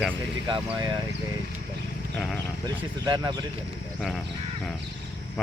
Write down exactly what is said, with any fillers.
रस्त्याची कामं आहे काही बरीचशी सुधारणा बरीच झाली. हां हां हां